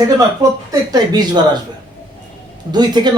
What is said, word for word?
থেকে নয় প্রত্যেকটাই বিশ বার আসবে, দুই থেকে